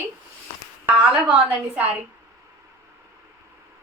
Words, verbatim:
చాలా బాగుందండి శారీ.